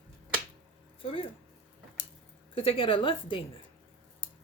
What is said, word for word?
For real. Because they got a lust demon.